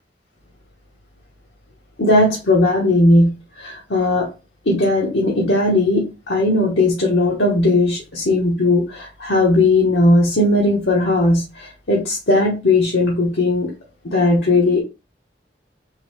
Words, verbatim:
That's probably neat. Uh, Ital- in Italy, I noticed a lot of dish seem to have been uh, simmering for hours. It's that patient cooking that really